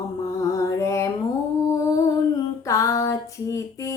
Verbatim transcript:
আমার এমন কাছিতে